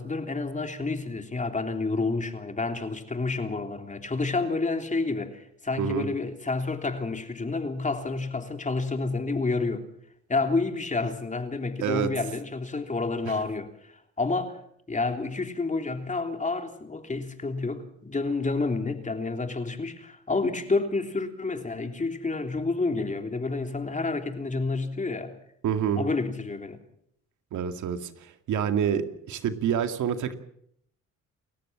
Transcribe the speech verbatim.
Diyorum en azından şunu hissediyorsun ya ben hani yorulmuşum hani ben çalıştırmışım buralarımı ya. Çalışan böyle hani şey gibi Hı sanki hı. böyle bir sensör takılmış vücuduna ve bu kasların şu kasların çalıştırdığını seni diye uyarıyor. Ya bu iyi bir şey aslında. Hani demek ki doğru bir Evet. yerlerin çalıştırdın ki oraların ağrıyor. Ama yani bu iki üç gün boyunca tamam ağrısın okey sıkıntı yok. Canım canıma minnet yani en azından çalışmış. Ama üç dört gün sürmesi yani iki üç gün hani çok uzun geliyor. Bir de böyle insanın her hareketinde canını acıtıyor ya. Hı hı. O böyle bitiriyor beni. Evet evet. Yani işte bir ay sonra tekrar